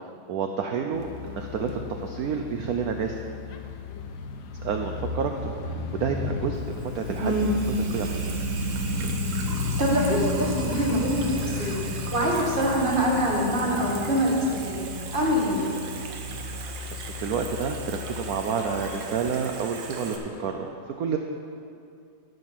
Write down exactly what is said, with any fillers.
ووضحي له ان اختلاف التفاصيل بيخلينا نسأل نسأل ونفكر اكتر، وده هيبقى جزء من متعة الحديث وجزء القيم. طب لو في تفاصيل كتير ما بين التفاصيل وعايزه بصراحه ان انا ارجع للمعنى او القيمه الاساسيه، اعمل ايه؟ بس في الوقت ده تركزوا مع بعض على الرسالة او القيمة اللي بتتكرر في كل